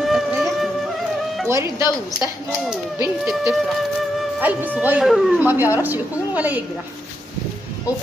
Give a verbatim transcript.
وارد ده وسهل وبنت بتفرح. قلب صغير ما بيعرفش يخون ولا يجرح.